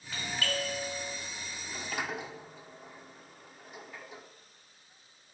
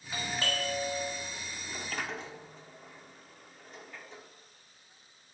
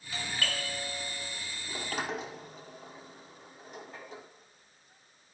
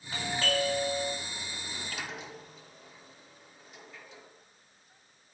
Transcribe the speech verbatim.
(no speech)